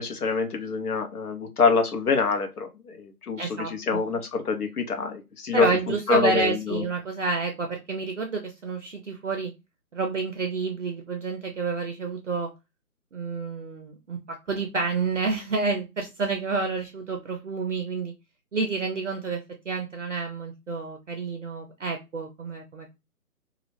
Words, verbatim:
Necessariamente bisogna, ehm, buttarla sul venale, però è giusto che ci sia Esatto. una scorta di equità e questi Però giochi è giusto funzionano avere sì, meglio una cosa equa, perché mi ricordo che sono usciti fuori robe incredibili, tipo gente che aveva ricevuto, mhmm, un pacco di penne, persone che avevano ricevuto profumi, quindi lì ti rendi conto che effettivamente non è molto carino, equo come come